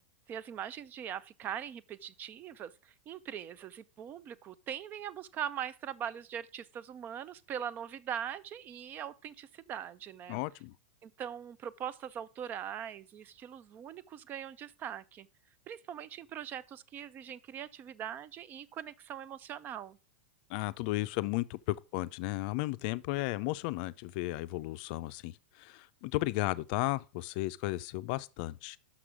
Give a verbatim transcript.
Se as imagens de I A ficarem repetitivas, empresas e público tendem a buscar mais trabalhos de artistas humanos pela novidade e autenticidade, né? Ótimo. Então, propostas autorais e estilos únicos ganham destaque, principalmente em projetos que exigem criatividade e conexão emocional. Ah, tudo isso é muito preocupante, né? Ao mesmo tempo é emocionante ver a evolução assim. Muito obrigado, tá? Você esclareceu bastante.